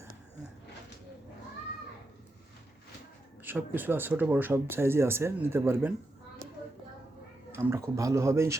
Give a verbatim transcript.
সব কিছু ছোটো বড়ো সব সাইজে আছে, নিতে পারবেন। আমরা খুব ভালোভাবে ইনশাআল্লাহ